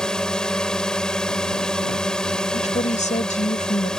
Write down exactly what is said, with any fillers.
What he said to you from the